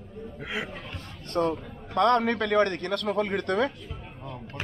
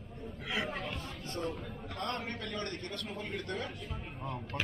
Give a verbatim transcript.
सो बाबा हमने पहली बार देखी ना स्नोफॉल गिरते हुए।